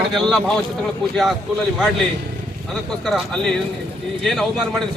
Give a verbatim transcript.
ಎಲ್ಲ ಭಾವಚಿತ್ರಗಳ ಪೂಜೆ ಆ ಸ್ಕೂಲಲ್ಲಿ ಮಾಡಲಿ, ಅದಕ್ಕೋಸ್ಕರ ಅಲ್ಲಿ ಏನು ಅವಮಾನ ಮಾಡಿದ್ರೆ